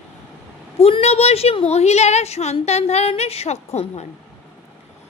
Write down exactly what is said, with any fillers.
পূর্ণবয়সী মহিলারা সন্তান ধারণে সক্ষম হন।